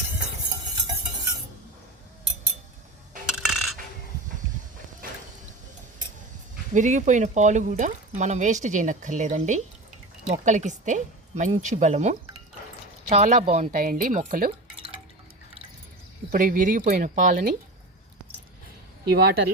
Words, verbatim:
విరిగిపోయిన పాలు కూడా మనం వేస్ట్ చేయనక్కర్లేదండి. మొక్కలకి ఇస్తే మంచి బలము, చాలా బాగుంటాయండి మొక్కలు. ఇప్పుడు ఈ విరిగిపోయిన పాలని ఈ వాటర్లో